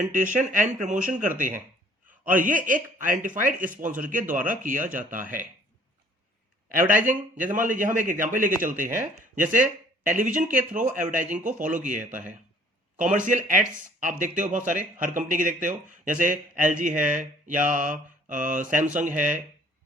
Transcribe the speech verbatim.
Presentation and promotion करते हैं और ये एक आइडेंटिफाइड स्पॉन्सर के द्वारा किया जाता है। एडवर्टाइजिंग, जैसे मान लीजिए हम एक एग्जांपल लेके चलते हैं, जैसे टेलीविजन के थ्रू एडवर्टाइजिंग को फॉलो किया जाता है। कॉमर्शियल एड्स आप देखते हो बहुत सारे, हर कंपनी के देखते हो, जैसे एलजी है या सैमसंग है,